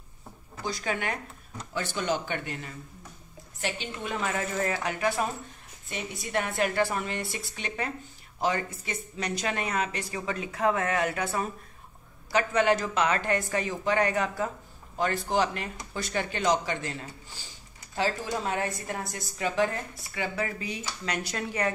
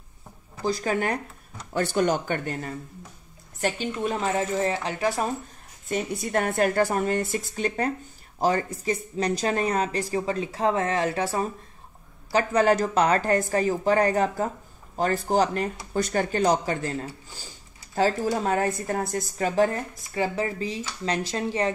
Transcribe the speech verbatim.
Push करना है और इसको लॉक कर देना है। सेकंड टूल हमारा जो है अल्ट्रासाउंड, सेम इसी तरह से अल्ट्रासाउंड में सिक्स क्लिप है और इसके मेंशन है यहाँ पे, इसके ऊपर लिखा हुआ है अल्ट्रासाउंड। कट वाला जो पार्ट है इसका ये ऊपर आएगा आपका और इसको आपने पुश करके लॉक कर देना है। थर्ड टूल हमारा इसी तरह से स्क्रबर है। स्क्रबर भी मेंशन किया